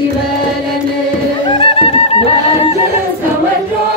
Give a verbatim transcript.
ይበለን ወንዝ ተወልዶ